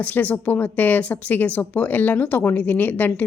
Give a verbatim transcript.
ಬಸಳೆ ಸೊಪ್ಪು ಮತ್ತು ಸಬ್ಸಿಗೆ ಸೊಪ್ಪು ಎಲ್ಲನೂ ತೊಗೊಂಡಿದ್ದೀನಿ ದಂಟಿನ